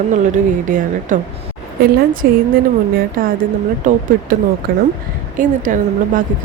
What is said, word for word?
എന്നുള്ളൊരു വീഡിയോ ആണ് കേട്ടോ. എല്ലാം ചെയ്യുന്നതിന് മുന്നേ ആയിട്ട് ആദ്യം നമ്മൾ ടോപ്പ് ഇട്ട് നോക്കണം, എന്നിട്ടാണ് നമ്മൾ ബാക്കി